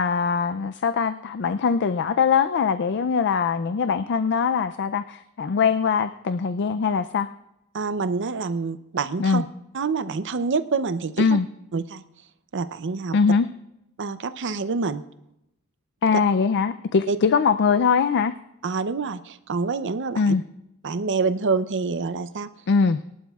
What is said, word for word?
À, sao ta, th bạn thân từ nhỏ tới lớn hay là, kiểu, giống như là, những cái bạn thân đó là, sao ta, bạn quen qua từng thời gian hay là sao? À, mình á là bạn thân, Ừm. nói mà bạn thân nhất với mình thì chỉ có Ừm. người thôi, là bạn học Ừm từ, hứm. ơ, cấp hai với mình. À, vậy hả? Chỉ Thì chỉ có một người thôi á hả? Ờ, đúng rồi, còn với những, ơ, bạn Ừm. bạn bè bình thường thì, gọi là sao Ừm.